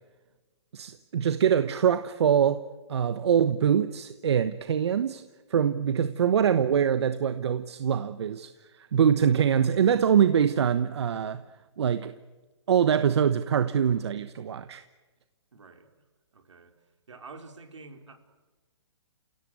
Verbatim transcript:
s- just get a truck full of old boots and cans from because from what I'm aware, that's what goats love is boots and cans, and that's only based on uh, like old episodes of cartoons I used to watch. Right. Okay. Yeah, I was just thinking. uh,